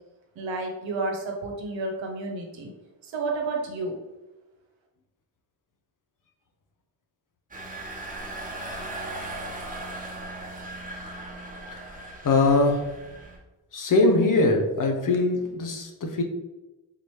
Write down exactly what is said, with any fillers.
like you are supporting your community. So, what about you? Uh, Same here. I feel this the fe-